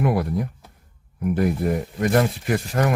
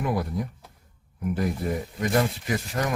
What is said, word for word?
신호거든요. 근데 이제 외장 지피에스 사용